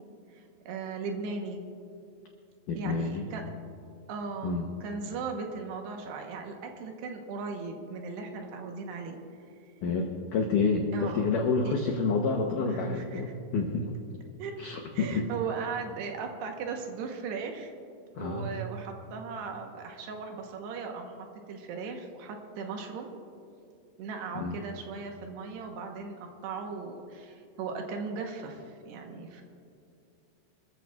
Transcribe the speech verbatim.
آآ لبناني. يعني ك لبناني. آه، إمم. كان ضابط الموضوع شوية، يعني الأكل كان قريب من اللي إحنا متعودين عليه. حلو، كلتِ إيه؟ كلتِ إيه؟ آه، لأ قولي إيه خُشي في الموضوع على طول أنا باعرف. هو قعد قطّع كده صدور فراخ و آه. وحطّها ب شوّح بصلاية وقام حاطط الفراخ وحط مشروم، نقعه إمم. كده شوية في المَيّة وبعدين قطّعه، هو كان مجفّف يعني ف